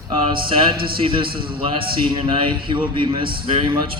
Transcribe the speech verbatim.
Uh, sad to see this as the last senior night. He will be missed very much